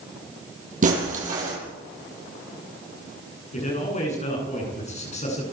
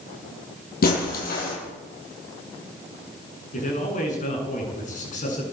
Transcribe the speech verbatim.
It had always been a point of its successive